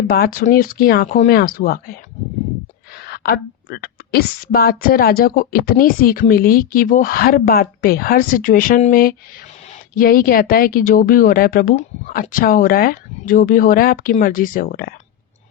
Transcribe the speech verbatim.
बात सुनी उसकी आंखों में आंसू आ गए। अब इस बात से राजा को इतनी सीख मिली कि वो हर बात पे, हर सिचुएशन में यही कहता है कि जो भी हो रहा है प्रभु अच्छा हो रहा है, जो भी हो रहा है आपकी मर्जी से हो रहा है।